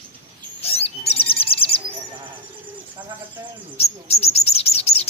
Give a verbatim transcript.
Sangat ketemu,